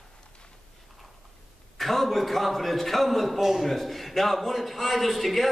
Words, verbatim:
Come with confidence, come with boldness. Now I want to tie this together.